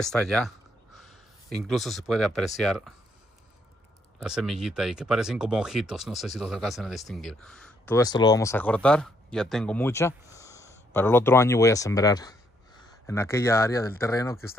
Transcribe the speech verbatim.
está allá. Incluso se puede apreciar la semillita ahí, que parecen como ojitos. No sé si los alcanzan a distinguir. Todo esto lo vamos a cortar. Ya tengo mucha. Para el otro año voy a sembrar en aquella área del terreno que usted